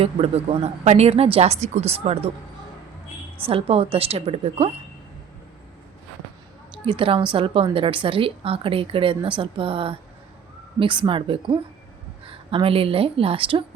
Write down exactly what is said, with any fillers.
ಬಿಡಬೇಕು. ಅವನ್ನ ಪನ್ನೀರನ್ನ ಜಾಸ್ತಿ ಕುದಿಸ್ಬಾರ್ದು, ಸ್ವಲ್ಪ ಹೊತ್ತಷ್ಟೇ ಬಿಡಬೇಕು. ಈ ಥರ ಒಂದು ಸ್ವಲ್ಪ ಒಂದೆರಡು ಸರಿ ಆ ಕಡೆ ಈ ಕಡೆ ಅದನ್ನ ಸ್ವಲ್ಪ ಮಿಕ್ಸ್ ಮಾಡಬೇಕು. ಆಮೇಲೆ ಇಲ್ಲೇ ಲಾಸ್ಟು